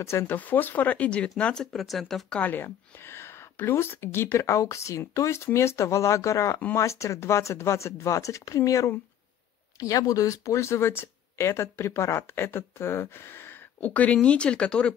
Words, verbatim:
процентов фосфора и девятнадцать процентов калия. Плюс гиперауксин. То есть вместо Валагора Мастер двадцать двадцать двадцать, к примеру, я буду использовать этот препарат, этот э, укоренитель, который